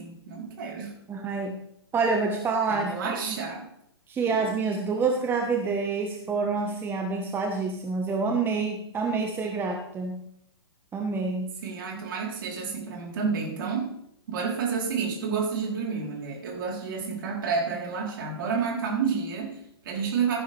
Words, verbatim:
não quero. Ai, olha, eu vou te Quero falar relaxar. que as minhas duas gravidez foram assim abençoadíssimas. Eu amei, amei ser grávida. Amei. Sim, ai, tomara que seja assim pra mim também. Então, bora fazer o seguinte: tu gosta de dormir, mulher? Eu gosto de ir assim pra praia pra relaxar. Bora marcar um dia pra gente levar